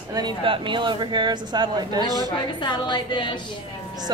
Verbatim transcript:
And then you've got meal over here as a satellite dish. Meal over here as a satellite dish. Yeah.